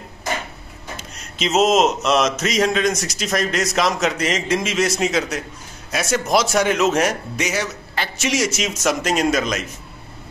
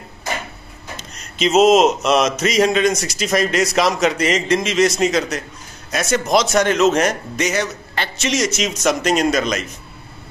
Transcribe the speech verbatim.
कि वो तीन सौ पैंसठ डेज काम करते हैं, एक दिन भी वेस्ट नहीं करते। ऐसे बहुत सारे लोग हैं, they have actually achieved something in their life.